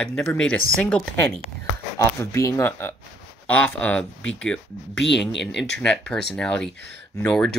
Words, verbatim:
I've never made a single penny off of being a, uh, off of be, being an internet personality, nor do